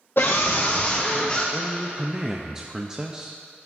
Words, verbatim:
What are your commands, princess?